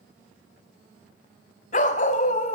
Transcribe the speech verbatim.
(no speech)